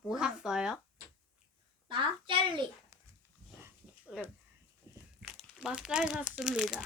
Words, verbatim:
뭐 샀어요? 나 젤리. 네. 맛살 샀습니다.